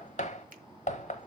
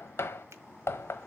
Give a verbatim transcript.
(no speech)